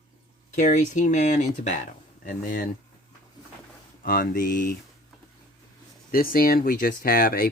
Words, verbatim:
carries He-Man into battle. And then on the this end, we just have a